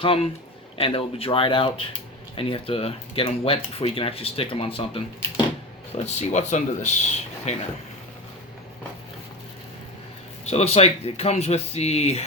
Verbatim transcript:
come and they will be dried out, and you have to get them wet before you can actually stick them on something. So let's see what's under this container. So it looks like it comes with the